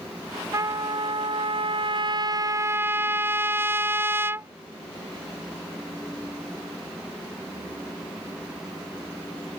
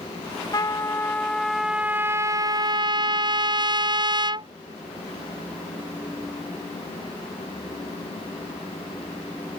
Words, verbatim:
(no speech)